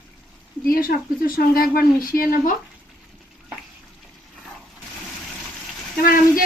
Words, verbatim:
দিয়ে সবকিছুর সঙ্গে একবার মিশিয়ে নেব। এবার আমি যে